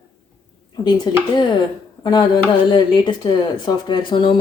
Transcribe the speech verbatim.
அப்படின்னு சொல்லிட்டு. ஆனால் அது வந்து அதில் லேட்டஸ்ட்டு சாஃப்ட்வேர் சொனோமா